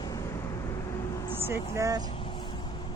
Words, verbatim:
Çiçekler.